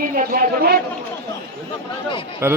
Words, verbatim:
Pero